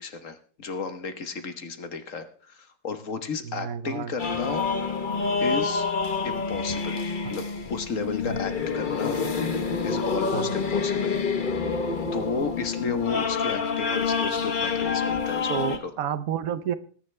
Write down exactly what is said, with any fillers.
Action है जो हमने किसी भी चीज में देखा है, और वो चीज एक्टिंग करना इज इम्पॉसिबल। मतलब उस लेवल का एक्ट करना इज ऑलमोस्ट इम्पॉसिबल। तो वो इसलिए वो उसकी एक्टिंग और इसलिए उसको इतना प्रेज मिलता है उस मूवी को। तो आप बोल रहे हो कि